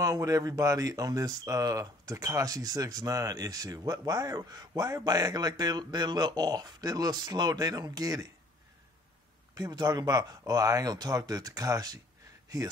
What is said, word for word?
on with everybody on this uh Tekashi six nine issue? What? Why? Why everybody acting like they they're a little off? They're a little slow. They don't get it. People talking about, oh, I ain't gonna talk to Tekashi. He a